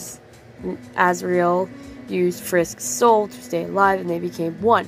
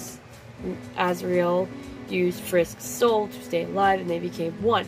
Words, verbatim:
Azrael used Frisk's soul to stay alive, and they became one.